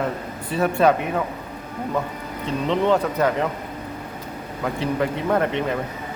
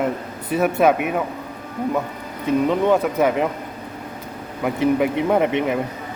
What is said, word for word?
สีแซ่บๆพี่เนาะกินนัวๆแซ่บๆพี่เนาะมากินไปกินมาได้เป็นไงบ้าง